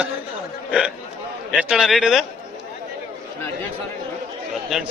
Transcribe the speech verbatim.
ಎಷ್ಟಣ್ಣ rate ಇದು? ಹದಿನೆಂಟು